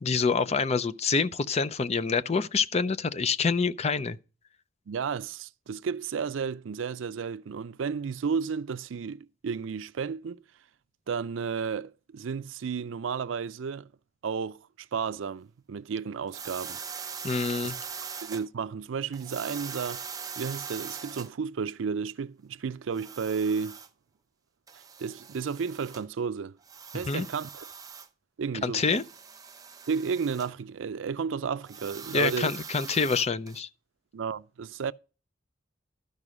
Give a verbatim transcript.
die so auf einmal so zehn Prozent von ihrem Net Worth gespendet hat? Ich kenne nie keine. Ja, es, das gibt es sehr selten, sehr, sehr selten. Und wenn die so sind, dass sie irgendwie spenden, dann äh, sind sie normalerweise auch sparsam mit ihren Ausgaben. Hm. Die das machen. Zum Beispiel dieser eine da, wie heißt der? Es gibt so einen Fußballspieler, der spielt, spielt glaube ich, bei. Der ist, der ist auf jeden Fall Franzose. Wer ist mhm. der? Kante? Irgendwie Kanté? So. Ir irgendein Afrika. Er kommt aus Afrika. Ja, Kan Kanté wahrscheinlich. Genau. Das ist